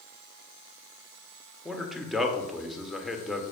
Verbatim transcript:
One or two doubtful places I had done